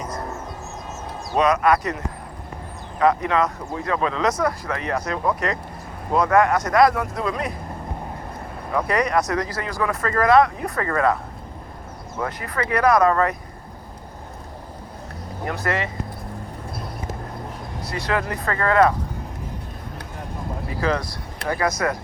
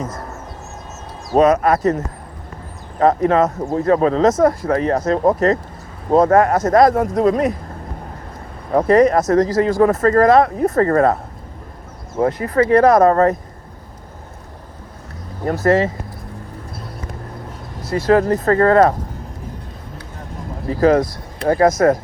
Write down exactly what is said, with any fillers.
well, I can, uh, you know, we talk about Alyssa. She's like, yeah. I said, okay. Well, that I said that has nothing to do with me. Okay. I said, then you said you was going to figure it out. You figure it out. Well, she figured it out, all right. You know what I'm saying? She certainly figured it out. Because, like I said,